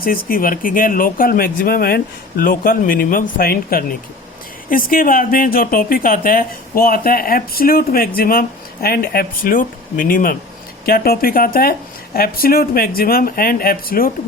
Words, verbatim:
इसकी वर्किंग है local maximum and local minimum find करने की। इसके बाद में जो टॉपिक आता है वो आता है absolute maximum and absolute minimum. क्या टॉपिक आता है? Absolute maximum and absolute